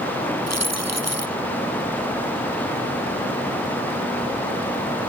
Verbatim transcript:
(no speech)